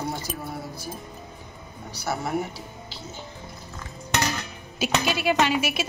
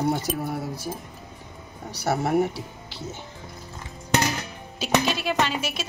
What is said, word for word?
चामच लुण दूचे सामान्य टिके टिके टिके पानी देके